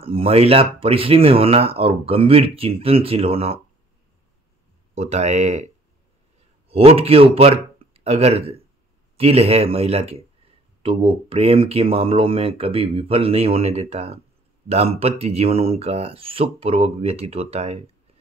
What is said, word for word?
महिला परिश्रमी होना और गंभीर चिंतनशील होना होता है। होठ के ऊपर अगर तिल है महिला के तो वो प्रेम के मामलों में कभी विफल नहीं होने देता। दाम्पत्य जीवन उनका सुखपूर्वक व्यतीत होता है।